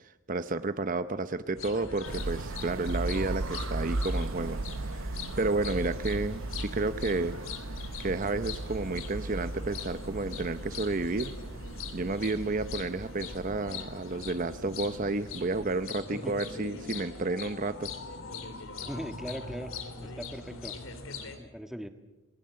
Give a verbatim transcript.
para estar preparado para hacerte todo, porque pues claro, es la vida la que está ahí como en juego. Pero bueno, mira que sí creo que, que es a veces como muy tensionante pensar como en tener que sobrevivir. Yo más bien voy a ponerles a pensar a, a los de Last of Us ahí. Voy a jugar un ratico a ver si, si me entreno un rato. Claro, claro, está perfecto, me parece bien.